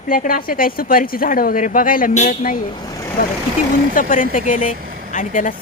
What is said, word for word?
आपल्याकडे असे काही सुपारीची झाडं वगैरे बघायला मिळत नाहीये बघा किती उंचपर्यंत गेले आणि त्याला